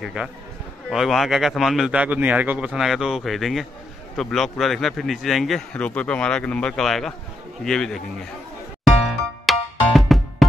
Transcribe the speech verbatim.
का। और वहाँ क्या क्या सामान मिलता है, कुछ निहारिका को पसंद आएगा तो खरीदेंगे। तो ब्लॉग पूरा देखना, फिर नीचे जाएंगे रोपवे पे हमारा नंबर कब आएगा ये भी देखेंगे।